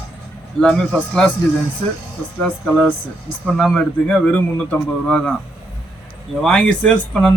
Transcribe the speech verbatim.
எல்லாமே first class designs, first class colours. Miss பண்ணாமல் எடுத்துங்க. வெறும் முந்நூற்றம்பது ரூபா தான். நீங்கள் வாங்கி சேல்ஸ் பண்ண